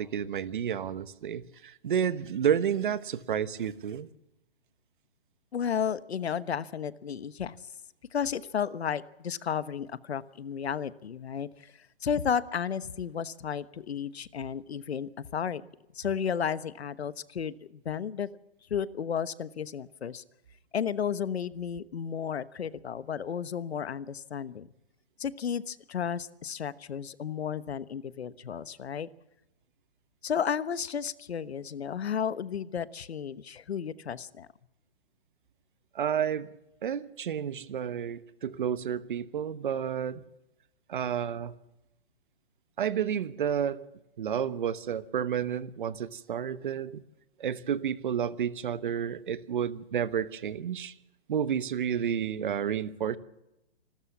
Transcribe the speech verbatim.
Like it my idea, honestly. Did learning that surprise you too? Well, you know, definitely yes, because it felt like discovering a crack in reality, right? So I thought honesty was tied to age and even authority. So realizing adults could bend the truth was confusing at first. And it also made me more critical, but also more understanding. So kids trust structures more than individuals, right? So I was just curious, you know, how did that change who you trust now? I it changed like to closer people, but uh, I believe that love was uh, permanent once it started. If two people loved each other, it would never change. Movies really uh, reinforce.